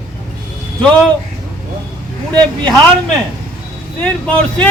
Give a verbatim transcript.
जो पूरे बिहार में सिर्फ और सिर्फ